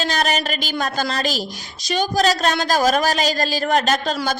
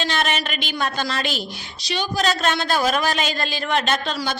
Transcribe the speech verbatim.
ನಾರಾಯಣ ರೆಡ್ಡಿ ಮಾತನಾಡಿ, ಶಿವಪುರ ಗ್ರಾಮದ ಹೊರವಲಯದಲ್ಲಿರುವ ಡಾಕ್ಟರ್